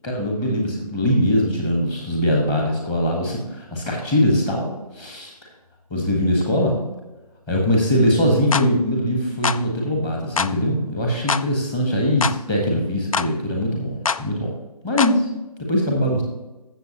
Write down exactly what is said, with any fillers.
Cara, eu me lembro, assim, li mesmo, tirando os, os beabá da escola lá, os- as cartilhas e tal, os livros da escola. Aí eu comecei a ler sozinho, foi, o primeiro livro foi o Monteiro Lobato, assim, entendeu? Eu achei interessante, aí técnica, vista, leitura é muito bom, muito bom. Mas depois que acabou